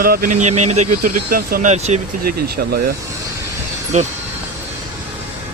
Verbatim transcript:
Abinin yemeğini de götürdükten sonra her şey bitecek inşallah ya. Dur.